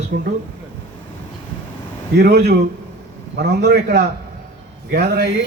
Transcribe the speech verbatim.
చేసుకుంటూ ఈరోజు మనందరం ఇక్కడ గ్యాదర్ అయ్యి